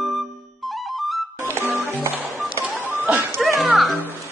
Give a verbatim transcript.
对啊。